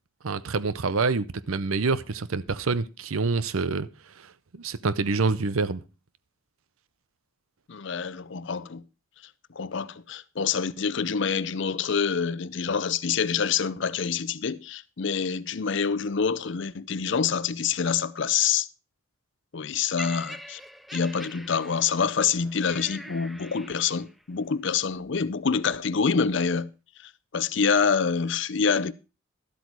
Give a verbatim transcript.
un très bon travail ou peut-être même meilleur que certaines personnes qui ont ce cette intelligence du verbe. Ouais, je comprends tout. Je comprends tout. Bon, ça veut dire que d'une manière ou d'une autre, euh, l'intelligence artificielle, déjà, je ne sais même pas qui a eu cette idée, mais d'une manière ou d'une autre, l'intelligence artificielle a sa place. Oui, ça, il n'y a pas de doute à avoir. Ça va faciliter la vie pour beaucoup de personnes. Beaucoup de personnes, oui, beaucoup de catégories même d'ailleurs. Parce qu'il y a, euh, il y a des